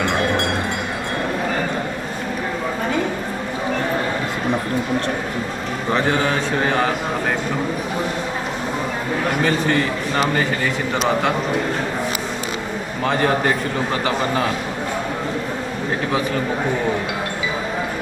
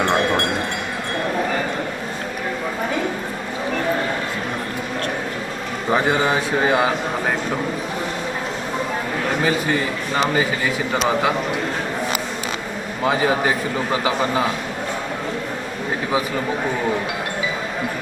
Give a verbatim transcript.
น้อยคนరాజరాజేశ్వరి ఆలయంలో MLC nomination వేసిన తర్వాత మాజీ అధ్యక్షులు ప్రతాపన్న ఎట్టి బస్సుల మొక్కు